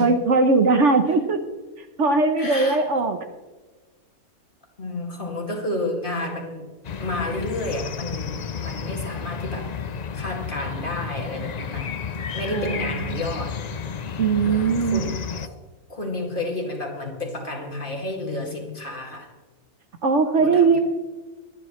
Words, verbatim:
พอพออยู่ได้ พอให้ไม่โดนไล่ออกอืมของนุชก็คืองานมันมาเรื่อยๆอ่ะมันมันไม่สามารถที่แบบคาดการณ์ได้อะไรแบบนี้มันไม่ได้เป็นงานของยอดอืคุณมคุณนิมเคยได้ยินไหมแบบเหมือนเป็นประกันภัยให้เรือสินค้าค่ะอ๋อเคยได้ยิน